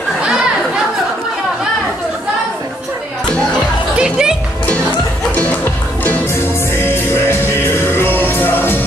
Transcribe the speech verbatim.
叮叮。